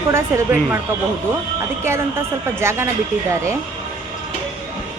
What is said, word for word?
ಕೂಡ ಸೆಲೆಬ್ರೇಟ್ ಮಾಡ್ಕೋಬಹುದು. ಅದಕ್ಕೆ ಆದಂತ ಸ್ವಲ್ಪ ಜಾಗನ ಬಿಟ್ಟಿದ್ದಾರೆ.